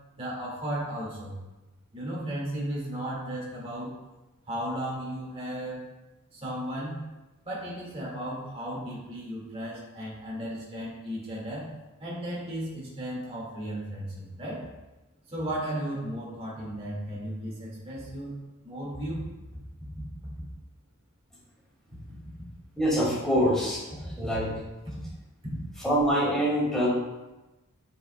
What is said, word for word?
the effort also. You know, friendship is not just about how long you have someone, but it is about how deeply you trust and understand each other, and that is strength of real friendship, right? So, what are your more thought in that? Can you please express your more view? Yes, of course. Like from my end, uh,